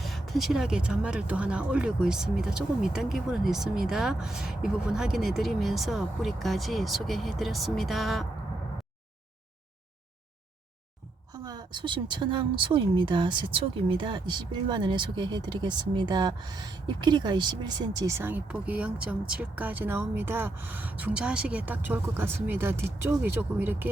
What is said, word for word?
튼실하게 잔말을 또 하나 올리고 있습니다. 조금 밑단 기분은 있습니다. 이 부분 확인해 드리면서 뿌리까지 소개해 드렸습니다. 황화 소심 천황 소입니다. 새촉입니다. 이십일만 원에 소개해 드리겠습니다. 잎 길이가 이십일 센티미터 이상의 폭이 영 점 칠까지 나옵니다. 중자하시기에 딱 좋을 것 같습니다. 뒤쪽이 조금 이렇게